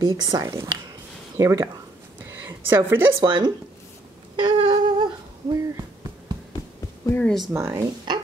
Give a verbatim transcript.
Be exciting. Here we go. So for this one, uh, where, where is my